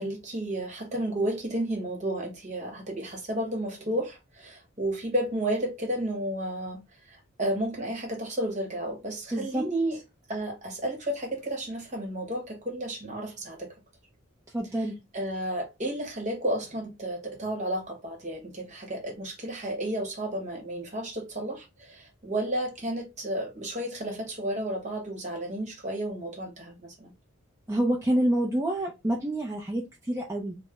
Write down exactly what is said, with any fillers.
خلّيكِ حتى من جواكِ تنهي الموضوع، أنتِ هتبقي حاسّاه برضه مفتوح، وفي باب موارب كده إنه آآ ممكن أي حاجة تحصل وترجعوا، بس خلّيني بالضبط. آآ أسألِك شوية حاجات كده عشان أفهم الموضوع ككُل عشان أعرف أساعدِك أكتر. اتفضلي. آآ إيه اللي خلّاكم أصلًا ت تقطعوا العلاقة ببعض؟ يعني كانت حاجة مشكلة حقيقية وصعبة ما ما ينفعش تتصلّح، والّا كانت شوية خلافات صغيّرة ورا بعض وزعلانين شوية والموضوع انتهى مثلًا؟ هو كان الموضوع مبني على حاجات كتيرة أوي.